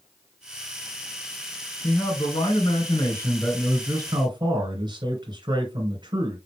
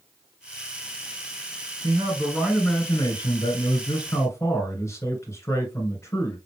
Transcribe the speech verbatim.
We have the right imagination that knows just how far it is safe to stray from the truth,